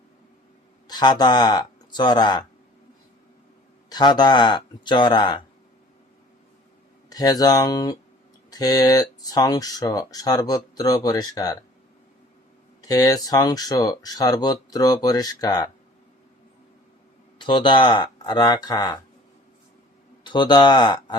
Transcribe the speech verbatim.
थादा चरा थादा चरा थेजং थेছংস সর্বত্র পরিষ্কার थेছংস সর্বত্র পরিষ্কার থোদা রাখা থোদা